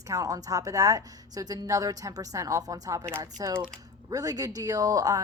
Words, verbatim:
discount on top of that. So it's another ten percent off on top of that. So really good deal. Um,